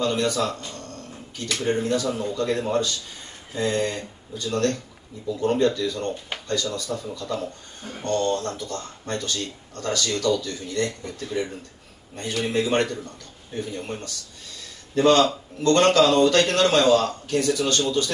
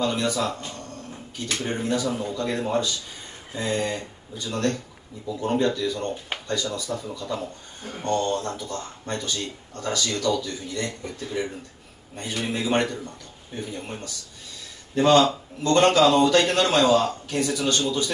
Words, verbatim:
あの皆さん、聞いてくれる皆さんのおかげでもあるし、えー、うちのね、日本コロンビアというその会社のスタッフの方も、うん、なんとか毎年新しい歌をというふうにね、言ってくれるんで、まあ、非常に恵まれてるなというふうに思います。で、まあ、僕なんかあの歌い手になる前は建設の仕事をして